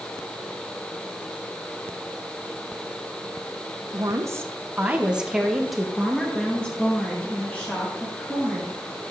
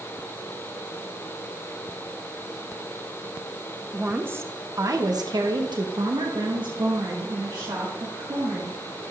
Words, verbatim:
Once I was carried to Farmer Brown's barn in a shock of corn.